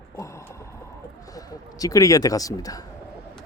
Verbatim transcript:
찌끄리기한테 갔습니다.